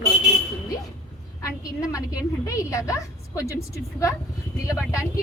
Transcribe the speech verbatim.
Close చేస్తుంది. And కింద మనకి ఏంటంటే ఇలాగా కొంచెం స్టిఫ్గా నిలబడడానికి